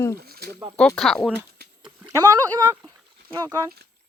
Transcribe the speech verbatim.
กกเขานะอย่ามองลูกอย่ามองอย่ามองก่อน